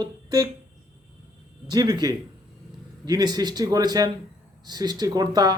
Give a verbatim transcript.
প্রত্যেক জীবকে যিনি সৃষ্টি করেছেন সৃষ্টিকর্তা